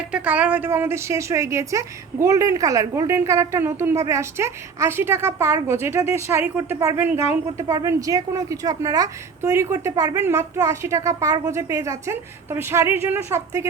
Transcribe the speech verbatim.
একটা কালার হয়তো আমাদের শেষ হয়ে গিয়েছে, গোল্ডেন কালার। গোল্ডেন কালারটা নতুনভাবে আসছে, আশি টাকা পার গজ। এটা দিয়ে শাড়ি করতে পারবেন, গাউন করতে পারবেন, যে কোনো কিছু আপনারা তৈরি করতে পারবেন। মাত্র আশি টাকা পার গজে পেয়ে যাচ্ছেন। তবে শাড়ির জন্য সব থেকে